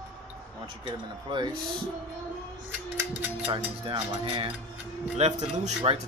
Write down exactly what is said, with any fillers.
Once you get them into place, tighten these down by hand. Left to loose, right to